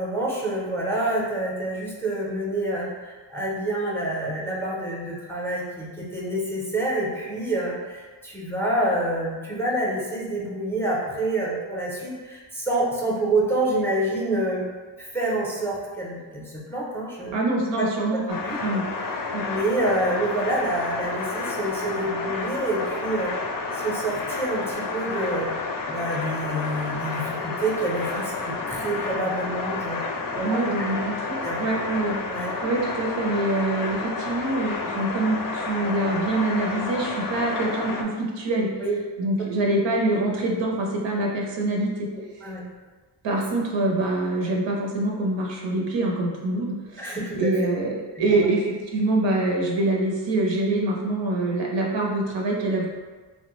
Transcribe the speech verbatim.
En revanche, heu, voilà, tu as tu as juste, heu, mené à à bien la la barre de de travail qui qui était nécessaire et puis, heu, tu vas, heu, tu vas la laisser se débrouiller après, heu, pour la suite, sans sans pour autant, j'imagine, heu, faire en sorte qu'elle qu'elle se plante, hein, je Ah non, s non, sûrement pas. Mmh mh. Mmh mh. mais, heu, mais voilà, la la laisser se se débrouiller et puis, heu, se sortir un petit peu de, bah, des des difficultés qu'elle risque très probablement de de Ouais, de rencontrer. Ouais, ouais, ouais. Ouais. Ouais, tout à fait, mais, heu, effectivement, heu, enfin, comme tu l'as bien analysé, je suis pas quelqu'un de conflictuel, Oui. donc OK. j'allais pas lui rentrer dedans, enfin, c'est pas ma personnalité. Oui, ouais, ouais. Par contre, heu, bah, j'aime pas forcément qu'on me marche sur les pieds, hein, comme tout le monde Tout à et fait. heu et effectivement, bah, je vais la laisser, heu, gérer maintenant, heu, la la part de travail qu'elle a